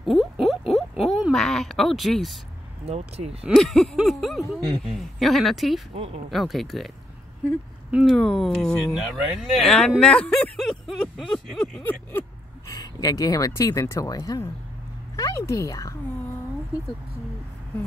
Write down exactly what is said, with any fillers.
Ooh, ooh, ooh, ooh, my. Oh, jeez. No teeth. You don't have no teeth? Mm-mm. Okay, good. No. He said not right now. I know. You gotta get him a teething toy, huh? Hi there. Oh, he's so cute.